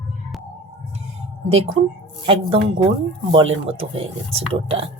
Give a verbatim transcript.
দেখুন একদম গোল বলের মতো হয়ে গেছে ডোটা।